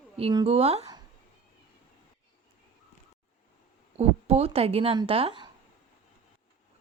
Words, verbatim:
ఇంగువ, ఉప్పు తగినంత,